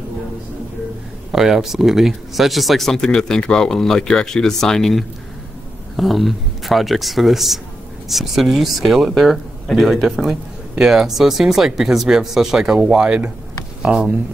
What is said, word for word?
Oh yeah, absolutely. So that's just like something to think about when like you're actually designing um, projects for this. So, so did you scale it there? Maybe like differently? Yeah. So it seems like because we have such like a wide um,